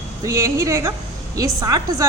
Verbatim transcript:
तो ये यही रहेगा। ये साठ हज़ार